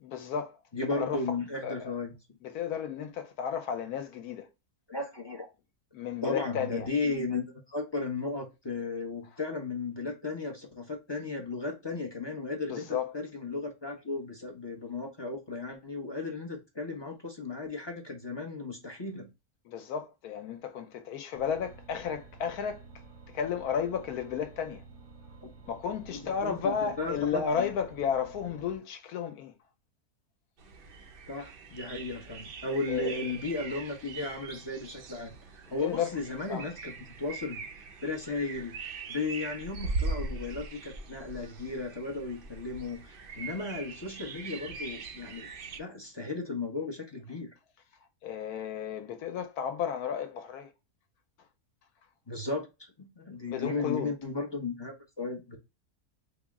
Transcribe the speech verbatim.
بالظبط، دي برضو من تعرفك اكتر آه، فوائد. بتقدر ان انت تتعرف على ناس جديدة ناس جديدة من بلاد طبعا ده تانية. دي من من اكبر النقط، آه، وفعلا من بلاد تانية بثقافات تانية بلغات تانية كمان، وقادر ان انت بالظبط. تترجم اللغة بتاعته بس- ب- بمواقع اخرى يعني، وقادر ان انت تتكلم معاه وتواصل معاه. دي حاجة كانت زمان مستحيلة. بالظبط، يعني انت كنت تعيش في بلدك، اخرك اخرك تكلم قرايبك اللي في بلاد تانية، ما كنتش تعرف بالظبط، بقى وكنتها اللي تقدم. قرايبك بيعرفوهم دول شكلهم ايه. صح، دي حقيقة فعلا، او ال- آه، البيئة اللي هم فيها عاملة ازاي بشكل عام. هو تقدر. بص، زمان صح. الناس كانت بتتواصل برسائل، ب- يعني يوم ما اخترعوا الموبايلات دي كانت نقلة كبيرة، فبدأوا يتكلموا. انما السوشيال ميديا برضو يعني لا، سهلت الموضوع بشكل كبير. آه، بتقدر تعبر عن رأيك بحرية بالظبط، دي دي بدون من دي من قيود. برضو من اهم الفوائد.